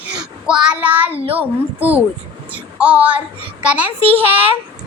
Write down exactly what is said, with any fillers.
Kuala Lumpur और currency है